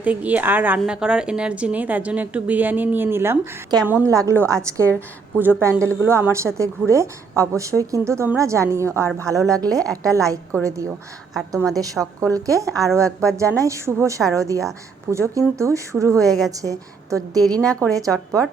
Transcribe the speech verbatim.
তে গিয়ে আর রান্না করার এনার্জি নেই, তার জন্য একটু বিরিয়ানি নিয়ে নিলাম। কেমন লাগলো আজকের পুজো প্যান্ডেলগুলো আমার সাথে ঘুরে অবশ্যই কিন্তু তোমরা জানিও, আর ভালো লাগলে একটা লাইক করে দিও। আর তোমাদের সকলকে আরও একবার জানাই শুভ শারদিয়া। পুজো কিন্তু শুরু হয়ে গেছে, তো দেরি না করে চটপট